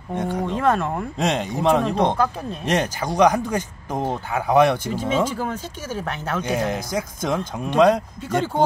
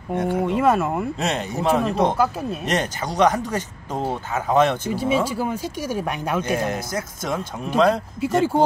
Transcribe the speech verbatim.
오, 네, 이만 원. 예, 이만 원이고. 깎였네. 예, 자구가 한두 개씩 또 다 나와요, 지금은. 요즘에 지금은 새끼들이 많이 나올 예, 때잖아요. 섹슨 정말. 빛깔이